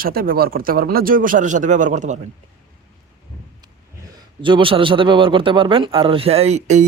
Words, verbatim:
সাথে ব্যবহার করতে পারবেন না, জৈব সারের সাথে ব্যবহার করতে পারবেন, জৈব সারের সাথে ব্যবহার করতে পারবেন। আর এই